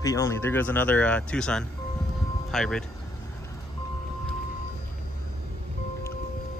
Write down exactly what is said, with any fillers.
P only. There goes another uh, Tucson hybrid.